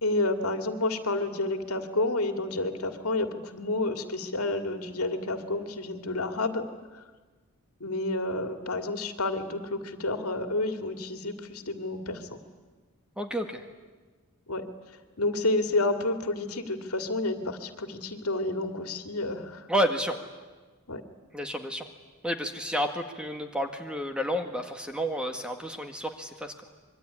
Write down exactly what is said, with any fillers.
Et heu, par exemple, moi, je parle le dialecte afghan et dans le dialecte afghan, il y a beaucoup de mots, heu, spécial, heu, du dialecte afghan qui viennent de l'arabe. Mais heu, par exemple, si je parle avec d'autres locuteurs, heu, eux, ils vont utiliser plus des mots persans. OK, OK. Ouais, donc c'est c'est un peu politique de toute façon, il y a une partie politique dans les langues aussi, heu, Ouais, bien sûr. ouais. Bien sûr, bien sûr. Oui, parce que si un peuple ne parle plus le la langue, bah, forcément, heu, c'est un peu son histoire qui s'efface, quoi.